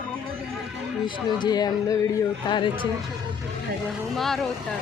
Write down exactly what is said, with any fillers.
વિષ્ણુજી એમનો વિડીયો ઉતારે છે એટલે હું મારો ઉતાર